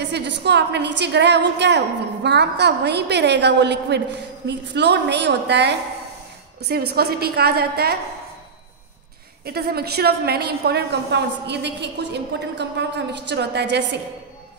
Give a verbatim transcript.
जैसे जिसको आपने नीचे गिराया वो क्या है, वहाँ का वहीं पे रहेगा, वो लिक्विड फ्लो नहीं होता है, उसे विस्कोसिटी कहा जाता है। It is a mixture of many important compounds. ये देखिए कुछ इंपॉर्टेंट कंपाउंड का मिक्सचर होता है, जैसे